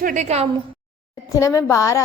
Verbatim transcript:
ਛੋਟੇ ਕੰਮ। ਇੱਥੇ ਨਾ ਮੈਂ ਬਾਹਰ